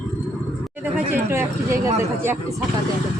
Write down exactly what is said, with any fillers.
দেখাচ্ছি, একটু একটি জায়গা দেখাচ্ছি, একটি ছাতা দেখাচ্ছি।